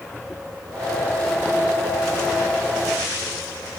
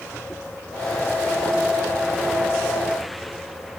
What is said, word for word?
(no speech)